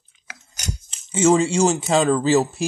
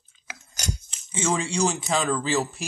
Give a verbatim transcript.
you you encounter real peace.